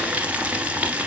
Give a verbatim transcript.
(no speech)